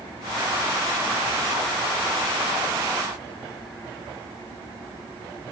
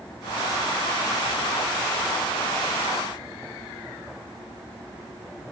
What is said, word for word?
(no speech)